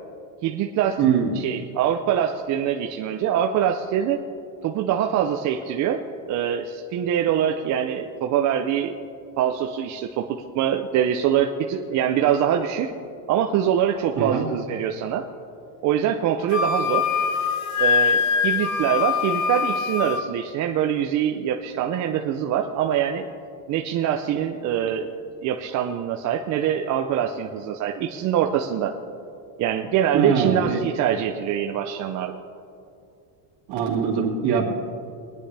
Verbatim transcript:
Hibrit lastik Hımm. şey, Avrupa lastiklerine geçeyim önce. Avrupa lastikleri de topu daha fazla sektiriyor. Eee, spin değeri olarak yani topa verdiği falsosu işte topu tutma derecesi olarak bir tık, yani biraz daha düşük ama hız olarak çok Hı fazla hı. hız veriyor sana. O yüzden kontrolü daha zor. Eee hibritler var. Hibritler de ikisinin arasında işte. Hem böyle yüzeyi yapışkanlı hem de hızı var. Ama yani ne Çin lastiğinin eee yapışkanlığına sahip ne de Avrupa lastiğinin hızına sahip. İkisinin ortasında. Yani genelde Çin Hımm. lastiği tercih ediliyor yeni başlayanlarda. Anladım. Ya